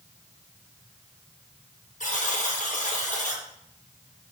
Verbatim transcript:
(no speech)